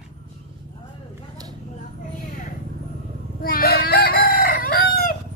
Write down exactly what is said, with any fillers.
Wow.